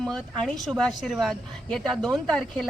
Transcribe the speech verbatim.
मत आणि शुभाशीर्वाद येत्या दोन तारखेला